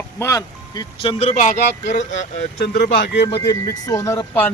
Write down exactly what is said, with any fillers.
अपमान की चंद्रभागा कर चंद्रभागेमध्ये मिक्स होणारं पाणी